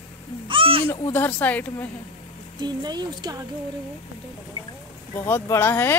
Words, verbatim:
तीन उधर साइड में है, तीन नहीं उसके आगे और है वो उधर बहुत बड़ा है।